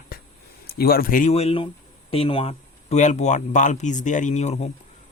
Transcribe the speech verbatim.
You are very well known. ten watt, twelve watt bulb is there in your home.